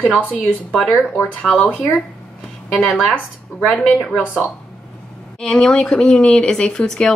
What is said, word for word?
You can also use butter or tallow here. And then last, Redmond Real Salt. And the only equipment you need is a food scale,